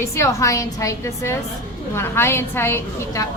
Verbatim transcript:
You see how high and tight this is? You want it high and tight, keep that